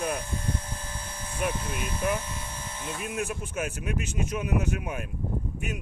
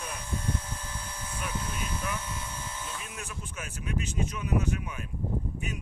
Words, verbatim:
Кришка закрита, але він не запускається. Ми більш нічого не нажимаємо. Він